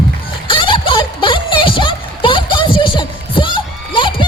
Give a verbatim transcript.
and a one nation, one constitution. So let me